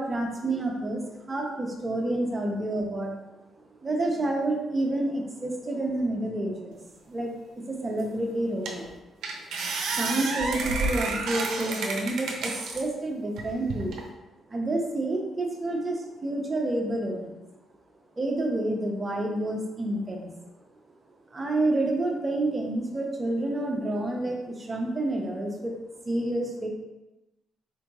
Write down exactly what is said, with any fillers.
Attracts me up is how historians argue about whether childhood even existed in the Middle Ages, like it's a celebrity role. Some say people loved their children but expressed it differently. Others say kids were just future labor units. Either way, the vibe was intense. I read about paintings where children are drawn like shrunken adults with serious faces.